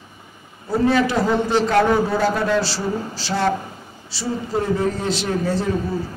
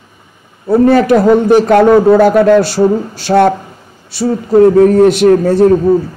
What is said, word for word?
অমনি একটা হলদে কালো ডোরা কাটার সরু সাপ সুরুত করে বেরিয়ে এসে মেঝের উপর